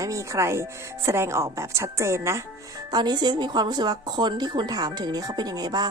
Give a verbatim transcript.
ไม่มีใครแสดงออกแบบชัดเจนนะตอนนี้ซิสมีความรู้สึกว่าคนที่คุณถามถึงเนี่ยเขาเป็นยังไงบ้าง